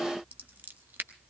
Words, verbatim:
(no speech)